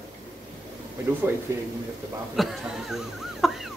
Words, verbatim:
Men nu får jeg ikke ferie nu efter bare for den